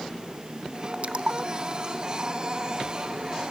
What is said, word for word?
(no speech)